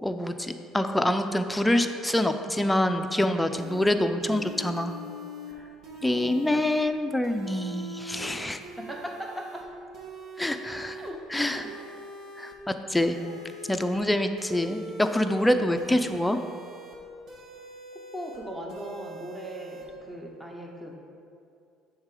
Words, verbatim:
어, 뭐지? 아, 그 아무튼 부를 순 없지만 기억나지? 노래도 엄청 좋잖아. Remember me. 맞지? 진짜 너무 재밌지? 야, 그래 노래도 왜 이렇게 좋아? 코코 그거 완전 노래 그 아예 그